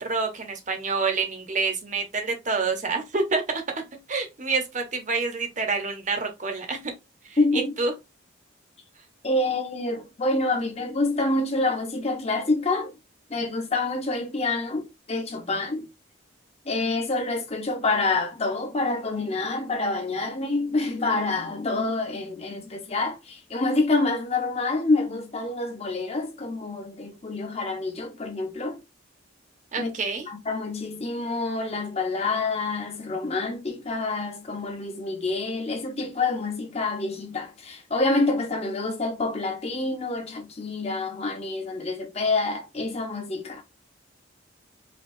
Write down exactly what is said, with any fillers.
rock en español, en inglés, metal, de todo, o sea, mi Spotify es literal una rocola. ¿Y tú? Eh, bueno, a mí me gusta mucho la música clásica, me gusta mucho el piano de Chopin. Eso lo escucho para todo, para cocinar, para bañarme, para todo en, en especial. Y música más normal, me gustan los boleros como de Julio Jaramillo, por ejemplo. Me Ok. gusta muchísimo las baladas románticas como Luis Miguel, ese tipo de música viejita. Obviamente pues también me gusta el pop latino, Shakira, Juanes, Andrés Cepeda, esa música.